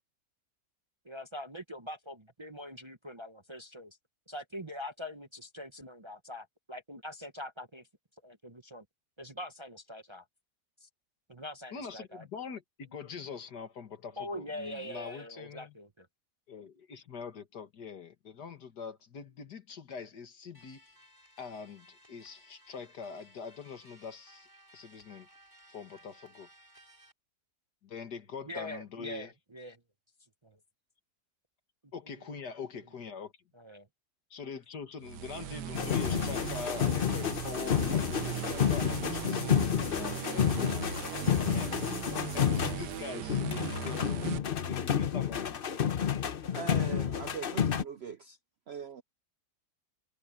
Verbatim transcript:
You understand? Make your backup way more injury prone than your first choice. So I think they actually need to strengthen on the attack, like in that central attacking uh, position. They should go and sign a striker. They should go and sign No, a no, so striker. Don, he got Jesus now from Oh Botafogo. yeah, yeah, yeah, Now yeah, yeah, waiting, exactly. Okay. uh, Ismail they talk. Yeah, they don't do that. They they did two guys, a C B and a striker. I, d- I don't just know that C B's name from Botafogo. Then they got Yeah, Danundoye. yeah, yeah. Okay, Cunha. Okay, Cunha. Okay. Uh, So they so so they don't did Ndoye striker Um, I beg, make you no vex. Um,